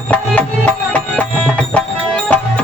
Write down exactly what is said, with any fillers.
(no speech)